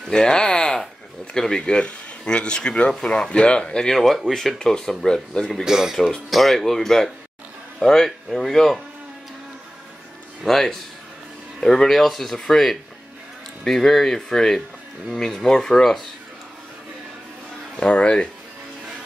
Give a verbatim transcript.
Yeah, it's gonna be good. We have to scoop it up, put it on. Yeah, and you know what? We should toast some bread. That's gonna be good on toast. All right, we'll be back. All right, here we go. Nice. Everybody else is afraid. Be very afraid. It means more for us. Alrighty.